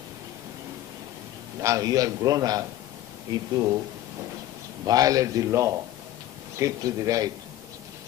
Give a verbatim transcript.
Now you are grown up, if you violate the law, keep to the right,